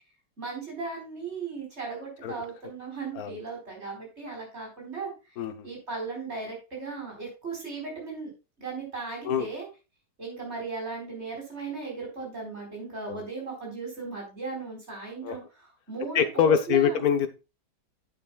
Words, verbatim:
మంచిదాన్ని చెడగొట్టి చెడగొట్టుకో తాగుతున్నాం అని అవును. ఫీల్ అవుతా కాబట్టి అలా కాకుండా హుహు. ఈ పళ్ళని డైరెక్ట్‌గా ఎక్కువ సి విటమిన్ గాని హ్మ్. తాగితే ఇంక మరి ఎలాంటి నీరసమైనా ఎగిరిపోద్దనమాట. ఇంకా అవును. ఉదయం ఒక జ్యూసు, మధ్యాహ్నం, సాయంత్రం ఆహా! అంటే మూడు ఎక్కువగా సి పూట్ల విటమిన్‌ది